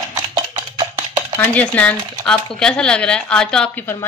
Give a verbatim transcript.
हाँ जी हसनैन, आपको कैसा लग रहा है? आज तो आपकी फरमाइश